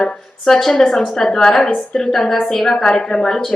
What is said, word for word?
స్వచ్ఛంద సంస్థ ద్వారా విస్తృతంగా సేవా కార్యక్రమాలు